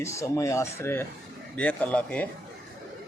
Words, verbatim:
સમય આશરે બે કલાકે